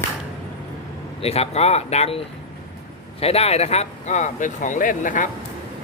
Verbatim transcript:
นี่ครับก็ดังใช้ได้นะครับก็เป็นของเล่นนะครับ